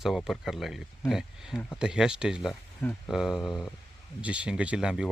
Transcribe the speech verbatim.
चा वापर करायला लागले. आता ह्या स्टेजला जी शेंगाची लांबी